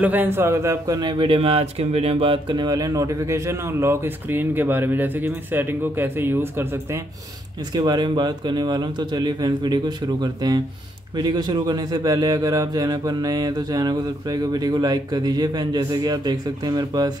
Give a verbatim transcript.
Hello friends, स्वागत है आपका नए वीडियो में। आज के वीडियो में बात करने वाले हैं नोटिफिकेशन और लॉक स्क्रीन के बारे में, जैसे कि हम इस सेटिंग को कैसे यूज़ कर सकते हैं इसके बारे में बात करने वाला हूं। तो चलिए फ्रेंड्स, वीडियो को शुरू करते हैं। वीडियो को शुरू करने से पहले अगर आप चैनल पर नए हैं तो चैनल को सब्सक्राइब कर वीडियो को लाइक कर दीजिए। फ्रेंड्स, जैसे कि आप देख सकते हैं मेरे पास